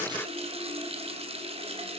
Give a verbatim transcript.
(no speech)